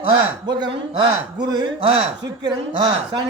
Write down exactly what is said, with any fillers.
புதன் குரு சுக்கிரன் சனி